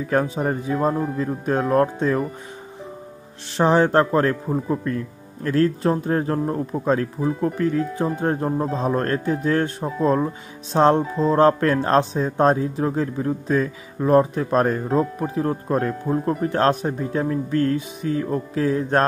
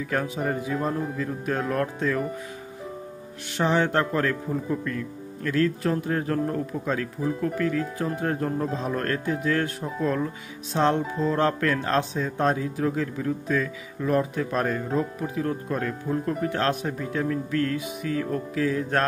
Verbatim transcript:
ক্যান্সারের জীবাণুর বিরুদ্ধে লড়তেও সহায়তা করে ফুলকপি। হৃদযন্ত্রের জন্য উপকারী। ফুলকপি হৃদযন্ত্রের জন্য ভালো। এতে যে সকল সালফোরাপেন আছে তা হৃদরোগের বিরুদ্ধে লড়তে পারে, রোগ প্রতিরোধ করে। ফুলকপিতে আছে ভিটামিন বি, সি ও কে, যা